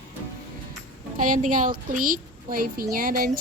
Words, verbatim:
Kalian tinggal klik wifi-nya dan